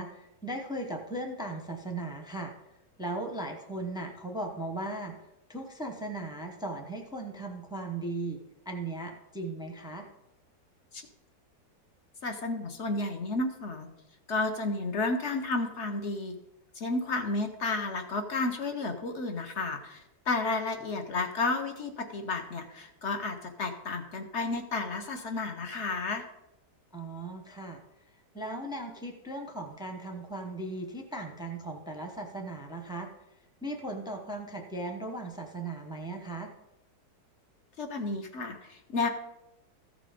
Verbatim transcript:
ได้คุยกับเพื่อนต่างศาสนาค่ะแล้วหลายคนน่ะเขาบอกมาว่าทุกศาสนาสอนให้คนทำความดีอันเนี้ยจริงไหมคะศาสนาส่วนใหญ่เนี่ยนะคะก็จะเน้นเรื่องการทำความดีเช่นความเมตตาแล้วก็การช่วยเหลือผู้อื่นนะคะแต่รายละเอียดและก็วิธีปฏิบัติเนี่ยก็อาจจะแตกต่างกันไปในแต่ละศาสนานะคะ อ๋อค่ะแล้วแนวคิดเรื่องของการทำความดีที่ต่างกันของแต่ละศาสนาล่ะคะมีผลต่อความขัดแย้งระหว่างศาสนาไหมอะคะคือแบบนี้ค่ะแนว